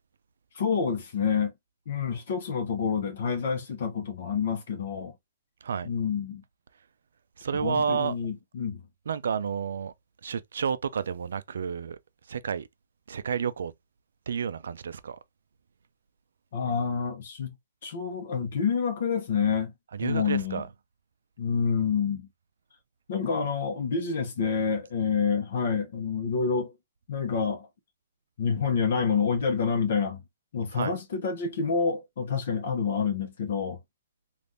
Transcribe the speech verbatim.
そうですね。うん、一つのところで滞在してたこともありますけど、はい。うん、それ基本的は、に、うん、なんかあの、出張とかでもなく、世界、世界旅行っていうような感じですか？ああ、出張、あの、留学ですね。あ、留学主に。ですか？うん。なんかあの、ビジネスで、えーはい、あの、いろいろ、なんか、日本にはないもの置いてあるかな、みたいなのをはい。探してた時期も確かにあるはあるんですけど、